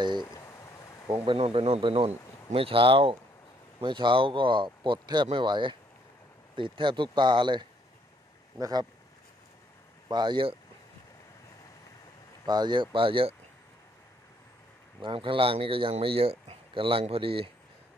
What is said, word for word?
คงไปโน่นไปโน่นไปโน่นเมื่อเช้าเมื่อเช้าก็ปลดแทบไม่ไหวติดแทบทุกตาเลยนะครับปลาเยอะปลาเยอะปลาเยอะน้ำข้างล่างนี่ก็ยังไม่เยอะกำลังพอดี